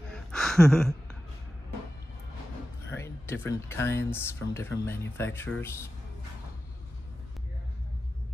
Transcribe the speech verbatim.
Alright, different kinds from different manufacturers.